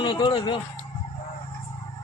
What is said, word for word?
થોડો જો